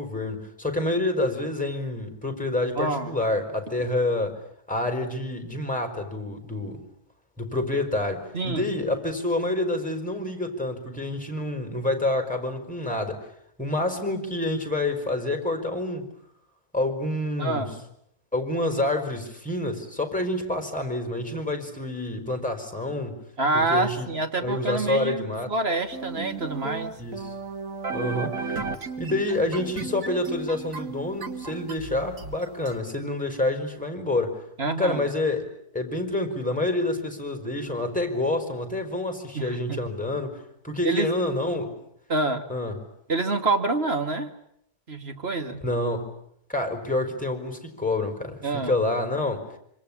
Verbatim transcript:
governo. Só que a maioria das vezes é em propriedade Ah, particular. A terra, a área de, de mata do, do, do proprietário. E sim, daí a pessoa, a maioria das vezes, não liga tanto, porque a gente não, não vai estar acabando com nada. O máximo que a gente vai fazer é cortar um, ah, alguns, algumas árvores finas, só para a gente passar mesmo. A gente não vai destruir plantação, porque a ah, sim, gente até vai porque é usar no só a área de meio de mata. floresta, né, e tudo mais. Isso. Aham. E daí a gente só pede autorização do dono, se ele deixar, bacana. Se ele não deixar, a gente vai embora. Cara, Aham. mas é, é bem tranquilo. A maioria das pessoas deixam, até gostam, até vão assistir a gente andando, porque Eles, querendo ou não. ah, ah, eles não cobram não, né? Esse tipo de coisa? não, cara, o pior é que tem alguns que cobram, cara. Fica Ah, lá, não.